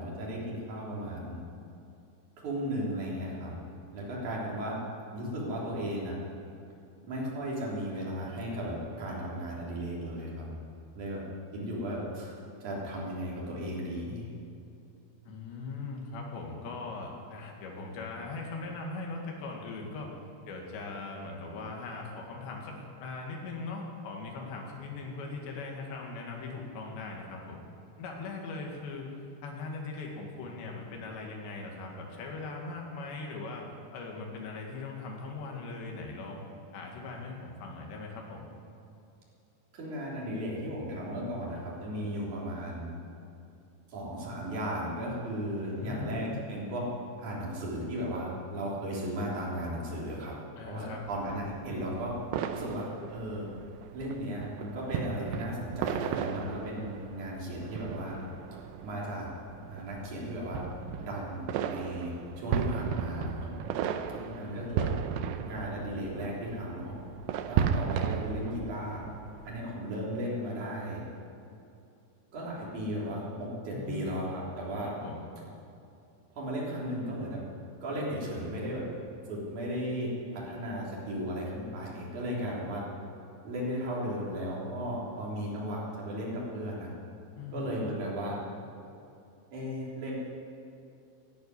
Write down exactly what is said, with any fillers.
จะได้กินข้าวประมาณทุ่มหนึ่งอะไรเงี้ยครับแล้วก็กลายเป็นว่ารู้สึกว่าตัวเองอ่ะไม่ค่อยจะมีเวลาให้กับการทำงานอดิเรกเลยครับเลยแบบคิดอยู่ว่าจะทำยังไงกับตัวเองดีอืมครับผมก็นะเดี๋ยวผมจะให้คำแนะนำให้เนาะแต่ก่อนอื่นก็เดี๋ยวจะเหมือนกับว่าหาขอคำถามสักอ่านิดนึงเนาะขอมีคำถามสักนิดนึงเพื่อที่จะได้ให้คำแนะนำที่ถูกต้องได้นะครับผมอันดับแรกเลยคืออางานอดิเรกของคุณเนี่ยมันเป็นอะไรยังไงเหรอครับแบบใช้เวลามากไหมหรือว่าเออมันเป็นอะไรที่ต้องทำทั้งวันเลยไหนลองอธิบายให้ผมฟังหน่อยได้ไหมครับผมคืองานอดิเรกที่ผมทำเมื่อก่อนนะครับจะมีอยู่ประมาณสองสามอย่างก็คืออย่างแรกจะเป็นพวกอ่านหนังสือที่แบบว่าเราเคยซื้อมาตามงานหนังสือครับเพราะว่าตอนนั้นเห็นเราก็รู้สึกว่าเออเล่มเนี้ยมันก็เป็นอะไรที่น่าสนใจมันก็เป็นงานเขียนที่แบบว่ามาจากนักเขียนที่แบบว่าดังในช่วงที่ผ่านมานั่นก็คืองานอดิเรกแรกที่ทำแล้วต่อไปก็เล่นกีตาร์อันนี้ผมเริ่มเล่นมาได้ก็หลายปีแบบว่าหกเจ็ดปีแล้วครับแต่ว่าพอมาเล่นครั้งหนึ่งก็เหมือนแบบก็เล่นเฉยๆไม่ได้แบบฝึกไม่ได้พัฒนาสกิลอะไรขึ้นไปก็เลยกลายเป็นว่าเล่นได้เท่าเดิมแล้วก็พอมีจังหวะจะไปเล่นกับเพื่อนนะก็เลยเหมือนแบบว่าเอเล่น